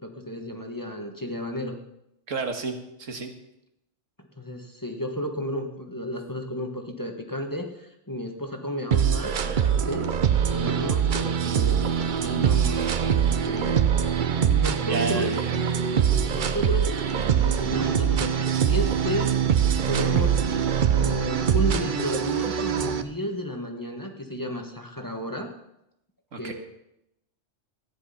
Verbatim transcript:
lo que ustedes llamarían chile habanero. Claro, sí, sí, sí. Entonces, sí, yo suelo comer un- la- las cosas con un poquito de picante. Mi esposa come aún más picante. Y no sé cómo cocinan, y no, no Ya, sé, ya, ya. nosotros, nosotros manejamos así. Siempre tenemos un desayuno a las diez de la mañana que se llama Sahara Hora, Ok. que